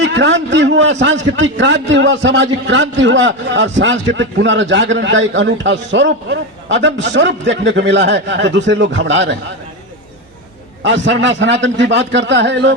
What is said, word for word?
क्रांति हुआ, सांस्कृतिक क्रांति हुआ, सामाजिक क्रांति हुआ और सांस्कृतिक पुनर्जागरण का एक अनूठा स्वरूप, अदम्य स्वरूप देखने को मिला है, तो दूसरे लोग घबरा रहे हैं। आज सरना सनातन की बात करता है लोग,